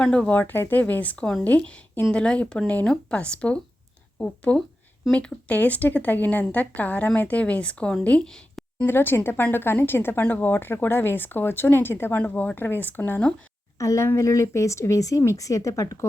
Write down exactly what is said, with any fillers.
చింతపండు వాటర్ అయితే వేసుకోండి. ఇందులో ఇప్పుడు నేను పసుపు, ఉప్పు, మీకు టేస్ట్కి తగినంత కారం అయితే వేసుకోండి. ఇందులో చింతపండు కానీ చింతపండు వాటర్ కూడా వేసుకోవచ్చు. నేను చింతపండు వాటర్ వేసుకున్నాను. అల్లం వెల్లుల్లి పేస్ట్ వేసి మిక్సీ అయితే పట్టుకో